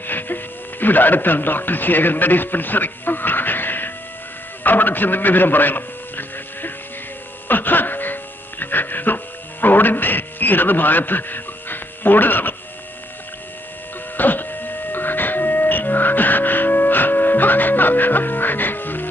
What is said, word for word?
ഇവിടെ അടുത്താണ് doctor ശേഖരന്റെ dispensary. അവിടെ ചെന്ന് വിവരം പറയണം. റോഡിന്റെ ഇടത് ഭാഗത്ത് ബോർഡ് കാണും.